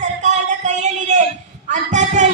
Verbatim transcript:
ಸರ್ಕಾರದ ಕೈಯಲ್ಲಿದೆ ಅಂತ